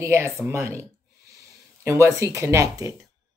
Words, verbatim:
He had some money. And was he connected?